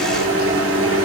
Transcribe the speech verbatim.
(no speech)